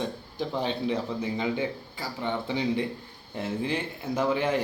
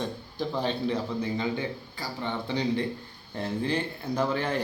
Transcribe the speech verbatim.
സെറ്റപ്പായിട്ടുണ്ട്. അപ്പോൾ നിങ്ങളുടെയൊക്കെ പ്രാർത്ഥന ഉണ്ട്. ഇതിന് എന്താ പറയുക,